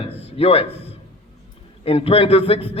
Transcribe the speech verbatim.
U S In twenty sixteen,